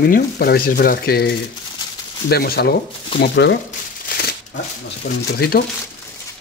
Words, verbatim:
Para ver si es verdad que vemos algo como prueba. Ah, vamos a poner un trocito.